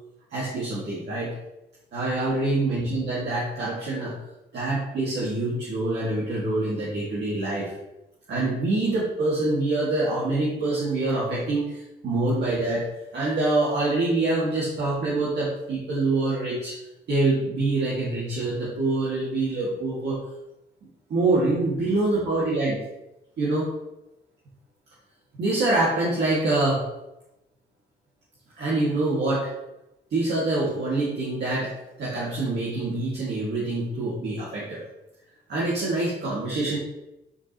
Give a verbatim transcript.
ask you something, right? I already mentioned that that corruption uh, that plays a huge role and a vital role in the day-to-day life, and we the person, we are the ordinary person, we are affecting more by that. And uh, already we have just talked about the people who are rich, they will be like a richer, the poor will be like poor, more in below the poverty line. You know, these are happens like uh, and you know what? These are the only thing that the corruption making each and everything to be affected. And it's a nice conversation